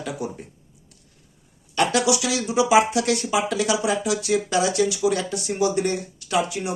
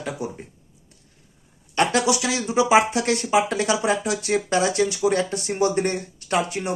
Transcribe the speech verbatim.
একটা করবে। একটা কোশ্চেনে যদি দুটো পার্ট থাকে, সেই পার্টটা লেখার পর একটা হচ্ছে প্যারা চেঞ্জ করে একটা সিম্বল দিলে, স্টার চিহ্ন